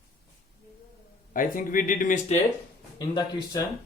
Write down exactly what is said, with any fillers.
I think we did mistake in the question.